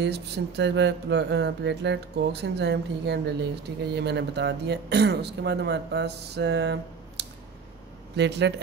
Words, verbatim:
Synthesized bye platelet COX enzyme, ठीक है, and release, ठीक है, ये मैंने बता दिया। उसके बाद हमारे पास प्लेटलेट